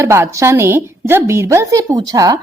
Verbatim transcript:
बादशाह ने जब बीरबल से पूछा